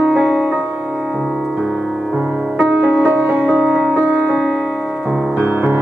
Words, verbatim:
(no speech)